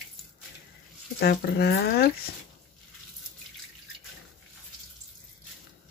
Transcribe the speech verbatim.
Kita peras.